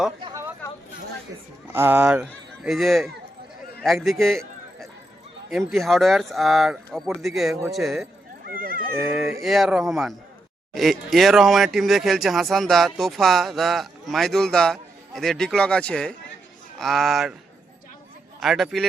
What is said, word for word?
আর এই যে একদিকে এমটি হার্ডওয়্যার্স আর অপর দিকে হচ্ছে এ আর রহমান। এ আর রহমানের টিম দিয়ে খেলছে হাসান দা, তোফা দা, মাইদুল দা, এদের ডিক্লক আছে। আর আরেকটা প্লে